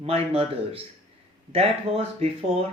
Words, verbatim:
my mother's. That was before